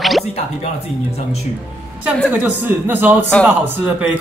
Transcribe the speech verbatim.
然后自己打皮标了自己粘上去。像这个就是那时候吃到好吃的杯。